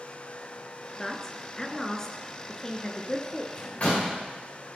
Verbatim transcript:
But, at last, the king had the good fortune